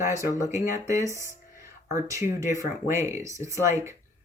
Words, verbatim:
guys are looking at this are two different ways. It's like